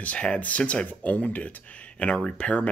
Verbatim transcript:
has had since I've owned it, and our repairman